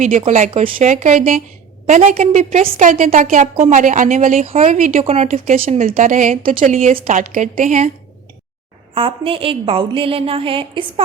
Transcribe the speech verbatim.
Video को like और share कर दें, बेल आइकन भी प्रेस कर दें ताकि आपको हमारे आने वाली हर वीडियो का नोटिफिकेशन मिलता रहे। तो चलिए स्टार्ट करते हैं। आपने एक बाउल ले लेना है। इस